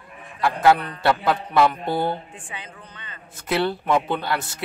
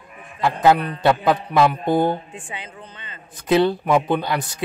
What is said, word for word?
akan dapat mampu skill maupun unskill